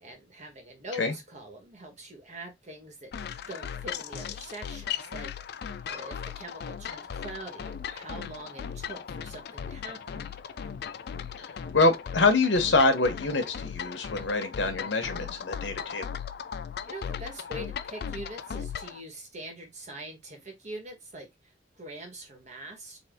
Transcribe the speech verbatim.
And having a Okay. notes column helps you add things that don't fit in the other sections, like uh, if the chemical turned cloudy or how long it took for something to happen. Well, how do you decide what units to use when writing down your measurements in the data table? You know, the best way to pick units is to use standard scientific units like grams for mass